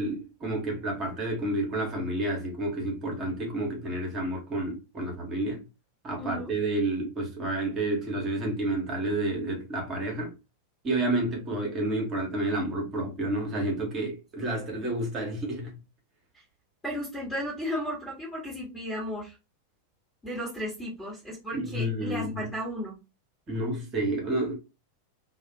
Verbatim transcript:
como que la parte de convivir con la familia, así como que es importante, como que tener ese amor con, con la familia. Aparte Ujú. del, pues obviamente situaciones sentimentales de, de la pareja. Y obviamente, pues es muy importante también el amor propio, ¿no? O sea, siento que las tres me gustaría. Pero usted entonces no tiene amor propio porque si pide amor de los tres tipos es porque le hace Mm, falta uno. no sé, no,